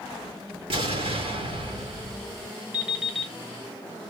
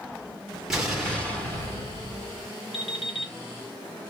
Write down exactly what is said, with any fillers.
(no speech)